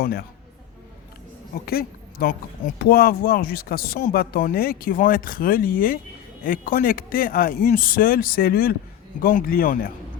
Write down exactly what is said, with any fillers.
bâtonnets. Ok, donc on pourra avoir jusqu'à cent bâtonnets qui vont être reliés et connectés à une seule cellule ganglionnaire.